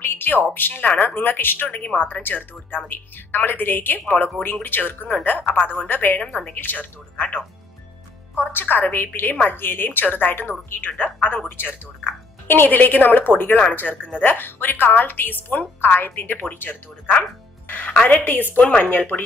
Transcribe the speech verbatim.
Completely optional ആണ്. നിങ്ങൾക്ക് ഇഷ്ടമുണ്ടെങ്കിൽ മാത്രം ചേർത്ത് കൊടുത്താൽ മതി. നമ്മൾ ഇതിലേക്ക് മുളക് പൊടിയും കൂടി ചേർക്കുന്നുണ്ട്. അപ്പൊ അതുകൊണ്ട് വേണമെന്നുണ്ടെങ്കിൽ ചേർത്ത് കൊടുക്കാം കേട്ടോ. കുറച്ച് കറിവേപ്പിലയും മല്ലിയിലയും ചെറുതായിട്ട് നുറുക്കിയിട്ടുണ്ട്, അതും കൂടി ചേർത്ത് കൊടുക്കാം. ഇനി ഇതിലേക്ക് നമ്മൾ പൊടികളാണ് ചേർക്കുന്നത്. ഒരു കാൽ ടീസ്പൂൺ കായത്തിന്റെ പൊടി ചേർത്ത് കൊടുക്കാം. അര ടീസ്പൂൺ മഞ്ഞൾപ്പൊടി